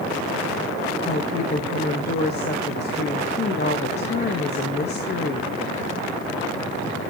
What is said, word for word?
Many people can endure such extreme heat all the time is a mystery.